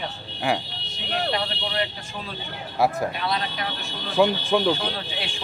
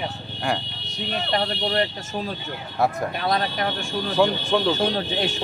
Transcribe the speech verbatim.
হ্যাঁ, সিং একটা হবে গরুর একটা সৌন্দর্য, আচ্ছা কালার একটা হবে সৌন্দর্য, সৌন্দর্য